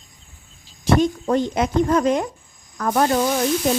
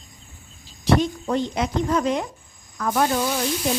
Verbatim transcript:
ঠিক ওই একইভাবে আবারও ওই তেল